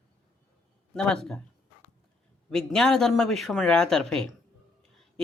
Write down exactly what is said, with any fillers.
नमस्कार. विज्ञान धर्म विश्व मंडळातर्फे